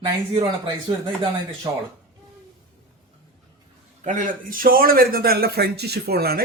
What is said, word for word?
Nine zero ആണ് price വരുന്നത്. ഇതാണ് അതിന്റെ ഷോള്. കണ്ടില്ല, ഈ ഷോള് വരുന്നത് നല്ല ഫ്രഞ്ച് ഷിഫോണിലാണ്.